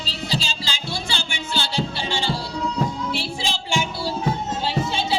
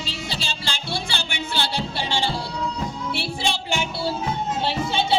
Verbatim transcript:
सगळ्या प्लाटूनचं आपण स्वागत करणार आहोत. तिसरा प्लाटून मंचाच्या